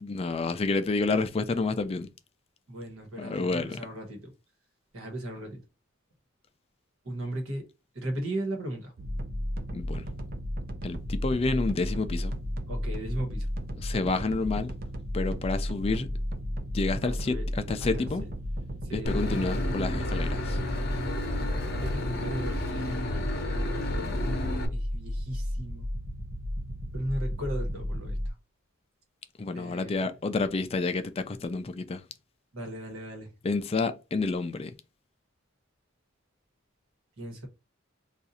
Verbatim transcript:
No, si quieres te digo la respuesta nomás también. Bueno, espera, Ah, déjame Bueno. pensar un ratito. Déjame pensar un ratito. Un hombre que... Repetí la pregunta. Bueno. El tipo vive en un décimo piso. Ok, décimo piso. Se baja normal, pero para subir llega hasta el, Para siete, subir hasta el hasta el séptimo set. y Sí. después continúa por las escaleras. Es viejísimo. Pero no recuerdo del todo por lo visto. Bueno, ahora te Eh, da otra pista ya que te está costando un poquito. dale, dale, dale. Pensa en el hombre. Piensa